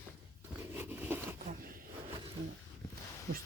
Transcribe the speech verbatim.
Так.